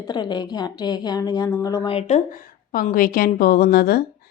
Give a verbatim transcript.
ചരിത്ര രേഖ രേഖയാണ് ഞാൻ നിങ്ങളുമായിട്ട് പങ്കുവയ്ക്കാൻ പോകുന്നത്.